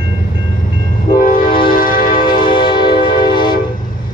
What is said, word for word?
(no speech)